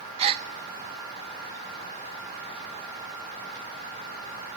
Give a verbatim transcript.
(no speech)